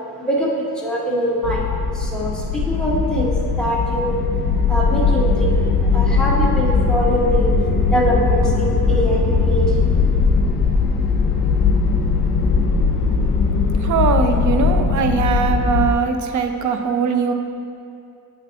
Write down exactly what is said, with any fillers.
bigger picture in your mind. So, speaking of things that you uh, make you think, uh, have you been following the developments in A I lately? Oh, you know, I have, uh, it's like a whole new